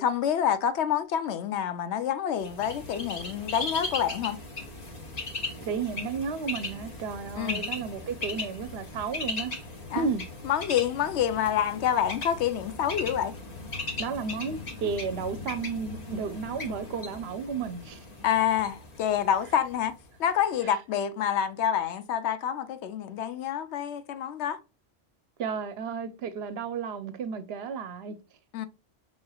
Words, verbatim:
Không biết là có cái món tráng miệng nào mà nó gắn liền với cái kỷ niệm đáng nhớ của bạn hông? Kỷ niệm đáng nhớ của mình hả? Trời Ừm. ơi, đó là một cái kỷ niệm rất là xấu luôn á. À, Ừm. món gì? Món gì mà làm cho bạn có kỷ niệm xấu dữ vậy? Đó là món chè đậu xanh được nấu bởi cô bảo mẫu của mình. À, chè đậu xanh hả? Nó có gì đặc biệt mà làm cho bạn, sao ta, có một cái kỷ niệm đáng nhớ với cái món đó? Trời ơi, thiệt là đau lòng khi mà kể lại. Ừm.